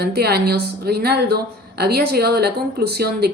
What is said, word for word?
Durante años, Rinaldo había llegado a la conclusión de